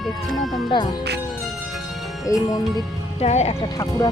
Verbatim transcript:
দেখছো না তোমরা, এই মন্দিরটায় একটা ঠাকুর